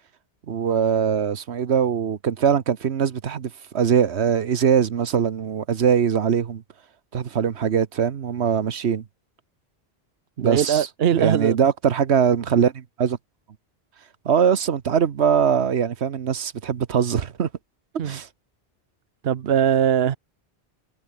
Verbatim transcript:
واسمه ايه ده، وكان فعلا كان في الناس بتحدف أزا- آه، ازاز مثلا وازايز عليهم، بتحدف عليهم حاجات، فاهم، هما ماشيين. ده ايه الأ- بس ايه يعني الاذى ده ده؟ اكتر حاجه مخلاني عايز أطلع. اه يا اسطى، ما انت عارف بقى يعني، فاهم، الناس بتحب تهزر. طب آه